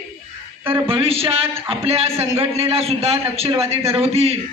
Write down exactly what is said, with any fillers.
तर भविष्यात आपल्या संघटनेला सुद्धा नक्षलवादी ठरवतील.